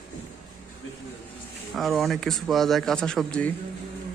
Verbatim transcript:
আর অনেক কিছু পাওয়া যায়, কাঁচা সবজি।